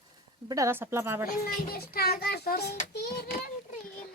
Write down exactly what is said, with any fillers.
ಬಿಡಲ್ಲ ಸಪ್ಲ ಮಾಡಬೇಡ